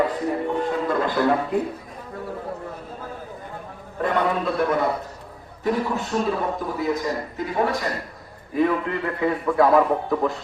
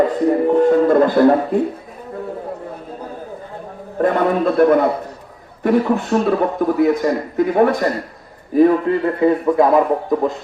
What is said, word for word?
খুব সুন্দর ভাষার নাম কি? প্রেমানন্দ দেবনাথ। তিনি খুব সুন্দর বক্তব্য দিয়েছেন। তিনি বলেছেন ইউটিউবে ফেসবুকে আমার বক্তব্য